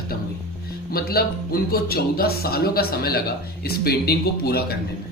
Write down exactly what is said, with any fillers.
खत्म हुई। मतलब उनको चौदह सालों का समय लगा इस पेंटिंग को पूरा करने में।